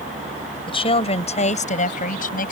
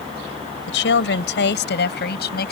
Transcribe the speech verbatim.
The children taste it after each mix.